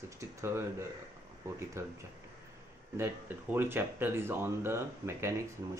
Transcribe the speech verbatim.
sixty-third, uh, forty-third chapter. That, that whole chapter is on the mechanics and